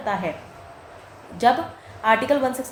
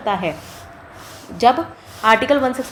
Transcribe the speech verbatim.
है। जब article one sixty